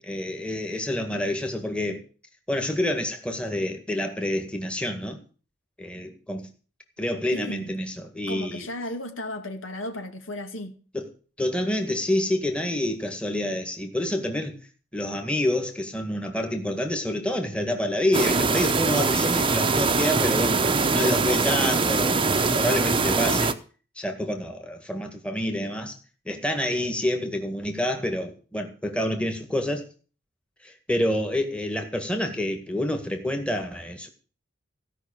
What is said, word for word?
Eh, eh, eso es lo maravilloso, porque, bueno, yo creo en esas cosas de, de la predestinación, ¿no? Eh, conf- creo Sí, plenamente en eso. como que Y ya algo estaba preparado para que fuera así. to- totalmente, sí, sí, que no hay casualidades. Y por eso también los amigos, que son una parte importante, sobre todo en esta etapa de la vida, que por ahí después uno va creciendo y los amigos quedan, pero bueno, no los ve tanto, probablemente te pase, ya después cuando formas tu familia y demás, están ahí siempre, te comunicás, pero bueno, pues cada uno tiene sus cosas. Pero eh, eh, las personas que, que uno frecuenta en su